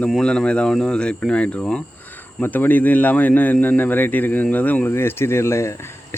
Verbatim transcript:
இந்த மூணில் நம்ம ஏதாவது ஒன்று செலக்ட் பண்ணி வாங்கிட்டுருவோம். மற்றபடி இது இல்லாமல் இன்னும் என்னென்ன வெரைட்டி இருக்குங்கிறது உங்களுக்கு எக்ஸ்டீரியரில்